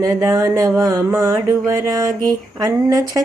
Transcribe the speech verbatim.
ಅನ್ನದಾನವ ಮಾಡುವರಾಗಿ ಅನ್ನ